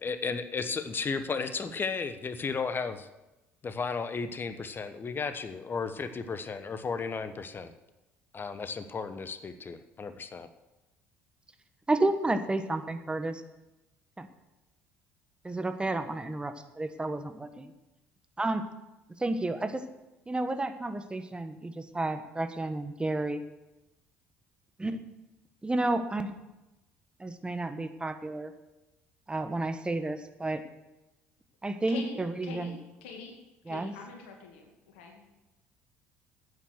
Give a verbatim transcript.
A- And it's to your point, it's okay if you don't have the final eighteen percent. We got you, or fifty percent, or forty-nine percent. Um, that's important to speak to, one hundred percent. I do want to say something, Curtis. Yeah. Is it okay? I don't want to interrupt somebody because I wasn't looking. Um, thank you. I just, you know, with that conversation you just had, Gretchen and Gary, you know, I this may not be popular uh, when I say this, but I think the Katie, reason, Katie, Katie, Katie, yes, I'm interrupting you, okay?